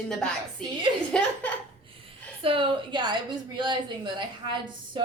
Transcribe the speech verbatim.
in the back seat. So, yeah, I was realizing that I had so